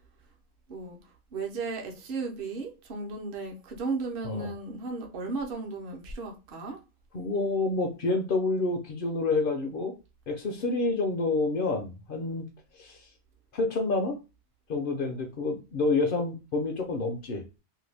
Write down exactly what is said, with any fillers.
뭐 외제 에스유브이 정도인데 그 어, 정도면은 한 얼마 정도면 필요할까? 그거 뭐 비엠더블유 기준으로 해가지고 엑스 쓰리 정도면 한 팔천만 원 정도 되는데 그거 너 예산 범위 조금 넘지?